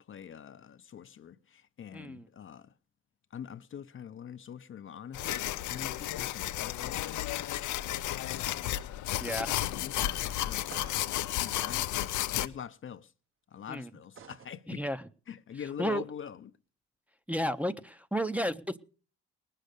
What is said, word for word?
play uh, Sorcerer, and mm. uh, I'm I'm still trying to learn Sorcerer. Honestly, yeah, there's a lot of spells, a lot mm. of spells. I, yeah, I get a little well, overwhelmed. Yeah, like well, yeah. It's,